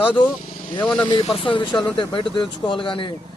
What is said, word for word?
కాదు, ఏమన్నా మీ పర్సనల్ విషయాలు ఉంటే బయట తెలుసుకోవాలి కానీ